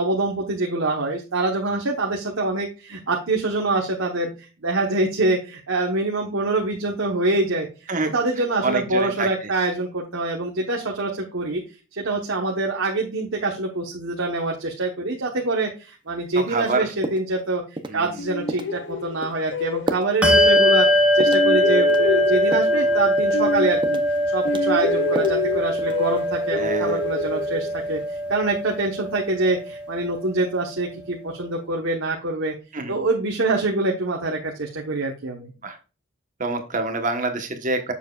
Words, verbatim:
নবদম্পতি যেগুলা হয় তারা যখন আসে তাদের সাথে অনেক আত্মীয়স্বজনও আসে তাদের। দেখা যায় যে অ্যা মিনিমাম পনেরো বিশ জন তো হয়েই যায়। তো তাদের জন্য আসলে অনেকজনই বড়সড় থাকে। একটা আয়োজন করতে হয় এবং যেটা সচরাচর করি সেটা হচ্ছে আমাদের আগের দিন থেকে আসলে প্রস্তুতিটা নেওয়ার চেষ্টা করি। যাতে করে মানে তো যেদিন খাবার আসবে সেদিন যাতে কাজ যেন ঠিকঠাক মতো না হয় আরকি এবং খাবারের বিষয়গুলা চেষ্টা করি যে এ যেদিন আসবে তার দিন সকালে আরকি সবকিছু আয়োজন করা যাতে করে আসলে গরম থাকে এবং হ্যাঁ। খাবারগুলা যেন ফ্রেশ থাকে। কারণ একটা টেনশন থাকে যে মানে নতুন যেহেতু আসছে কি, কি পছন্দ করবে না করবে। হু, তো হু। ওই বিষয় আশয়গুলো একটু মাথায় রাখার চেষ্টা করি আরকি আমি। বাহ! চমৎকার মানে বাংলাদেশের যে একটা